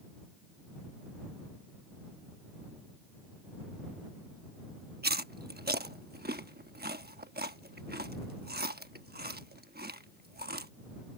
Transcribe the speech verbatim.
(no speech)